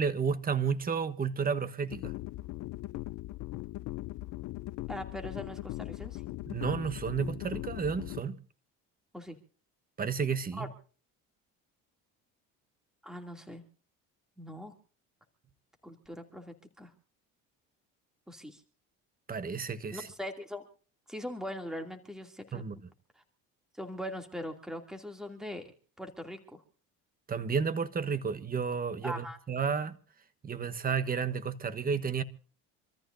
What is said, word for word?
Le gusta mucho cultura profética. Ah, pero esa no es costarricense. No, no son de Costa Rica. ¿De dónde son? ¿O sí? Parece que sí. Ah, ah, no sé. No, cultura profética. ¿O sí? Parece que No sí. sé si son, si son buenos, realmente yo sé que Son son buenos, pero creo que esos son de Puerto Rico. también de Puerto Rico. Yo, yo Ajá. pensaba, yo pensaba que eran de Costa Rica y tenían